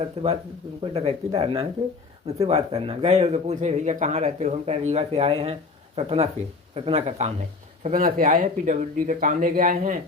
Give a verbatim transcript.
सबसे बात तुमको डकैती डालना है तो उनसे बात करना। गए तो पूछे भैया कहाँ रहते हो? हम कह रीवा से आए हैं, सतना से, सतना का काम है, सतना से आए हैं, पी डब्ल्यू डी का काम लेके आए हैं